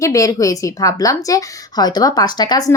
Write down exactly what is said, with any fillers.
বের হয়েছি। ভাবলাম যে হয়তোবা পাঁচটা কাজ